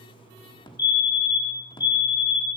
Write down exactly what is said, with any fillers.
(no speech)